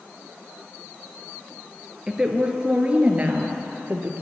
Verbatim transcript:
"If it were Florina now," said the